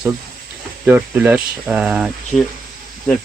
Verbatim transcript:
Dörtlüler e, ki